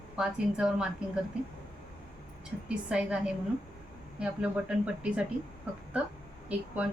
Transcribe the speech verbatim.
पाच इंचावर मार्किंग करते, छत्तीस साईज आहे म्हणून. हे आपलं बटन पट्टीसाठी फक्त एक पॉईंट